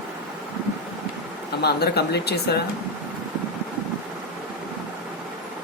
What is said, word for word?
అమ్మ అందరూ కంప్లీట్ చేశారా?